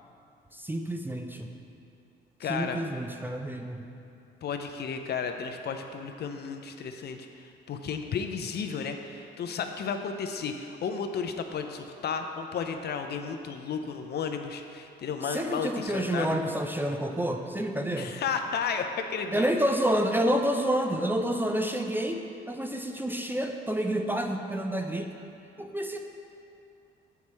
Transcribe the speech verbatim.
Simplesmente. Cara, Simplesmente, cara, velho. Pode querer, cara, transporte público é muito estressante, porque é imprevisível, né? Então sabe o que vai acontecer, ou o motorista pode surtar, ou pode entrar alguém muito louco no ônibus, entendeu? Mas, você acredita que hoje meu ônibus estava cheirando cocô? Sem brincadeira? eu acredito. Eu nem tô zoando, eu não tô zoando, eu não tô zoando. Eu cheguei, eu comecei a sentir um cheiro, tomei gripado, esperando da gripe. Eu comecei